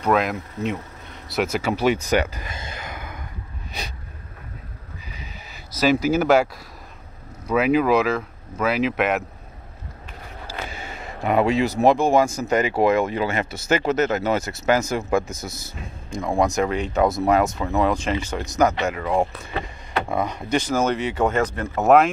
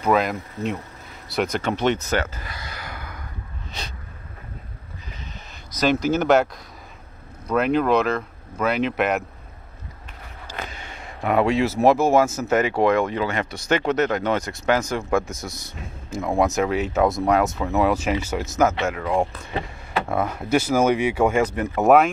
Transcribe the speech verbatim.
brand new. So it's a complete set. Same thing in the back. Brand new rotor, brand new pad. Uh, we use Mobil one synthetic oil. You don't have to stick with it. I know it's expensive, but this is, you know, once every eight thousand miles for an oil change, so it's not bad at all. Uh, additionally, the vehicle has been aligned.